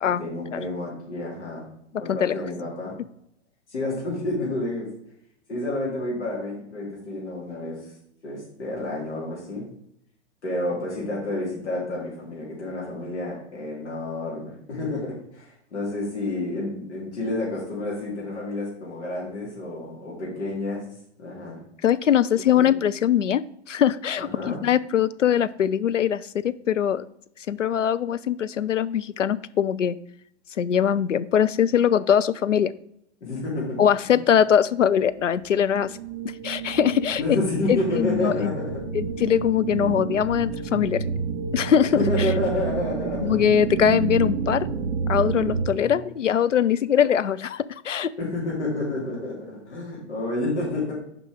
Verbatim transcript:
Ah, Tengo, claro, tengo aquí, ajá, bastante otra con mi lejos. papá. Sí, bastante lejos. Sí, solamente voy para México, ahorita estoy yendo una vez este, al año o algo así. Pero pues sí trato de visitar a toda mi familia, que tengo una familia enorme. No sé si en, en Chile se acostumbra así tener familias como grandes o, o pequeñas. Ajá. ¿Sabes que no sé si es una impresión mía o quizás Ajá. es producto de las películas y las series, pero siempre me ha dado como esa impresión de los mexicanos que como que se llevan bien, por así decirlo, con toda su familia o aceptan a toda su familia. No, en Chile no es así. En, Sí. en- en- no, en- en Chile como que nos odiamos entre familiares. Como que te caen bien un par, a otros los toleras y a otros ni siquiera les hablas. Oye.